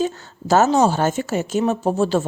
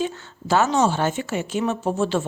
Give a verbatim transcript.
даного графіка, який ми побудували.